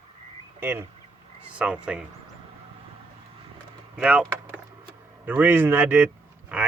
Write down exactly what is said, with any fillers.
in something. Now, the reason I did I